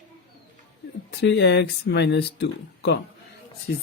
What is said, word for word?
three x minus two ক